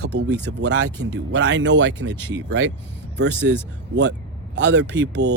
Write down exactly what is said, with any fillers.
couple of weeks of what I can do, what I know I can achieve, right? Versus what other people